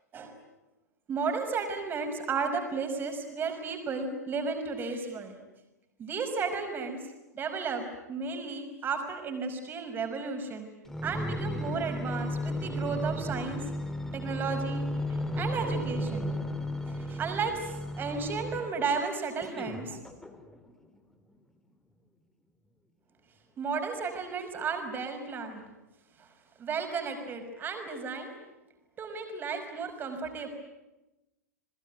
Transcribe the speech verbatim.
Modern settlements are the places where people live in today's world. These settlements developed mainly after industrial revolution and become more advanced with the growth of science, technology and education. Unlike ancient or medieval settlements, modern settlements are well planned, well connected and designed to make life more comfortable